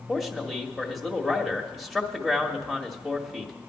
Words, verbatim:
Fortunately for his little rider, he struck the ground upon his four feet.